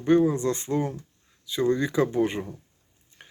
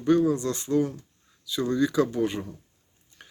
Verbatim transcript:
Було за словом чоловіка Божого.